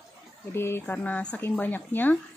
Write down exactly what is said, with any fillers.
Jadi karena saking banyaknya